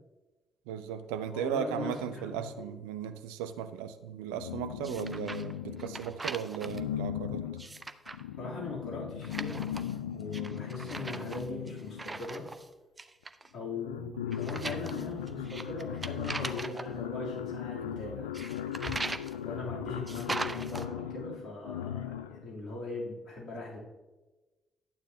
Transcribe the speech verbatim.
بالظبط. طب انت ايه رأيك عامة في الأسهم، ان انت تستثمر في الأسهم الأسهم أكتر ولا بتكسب أكتر ولا العقارات؟ صراحة أنا ما قرأتش فيها، وبحس إن الحاجات دي مش مستقرة، أو كمان بعيد عن إنها مش مستقرة، محتاج مثلا قاعد أربعة وعشرين ساعة قاعد متابع، وأنا ما عنديش دماغ إن أنا أعمل كده، ف يعني اللي هو إيه، بحب أريح